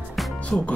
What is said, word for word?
そうか、